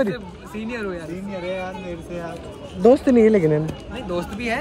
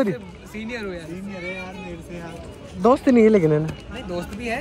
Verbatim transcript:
Senior हो यार। Senior है यार मेरे से यार। दोस्त नहीं है लेकिन नहीं दोस्त भी है।